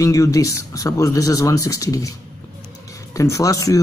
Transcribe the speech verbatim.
you this, suppose this is one hundred sixty degree, then first you